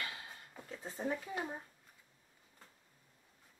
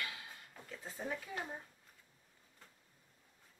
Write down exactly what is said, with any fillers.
I'll get this in the camera.